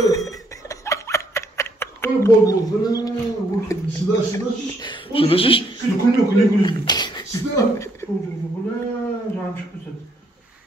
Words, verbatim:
ой, бабу, сюда, сюда, сюда, сюда, күлме, күле, күле, сюда, бля, жаным шығып кетеді.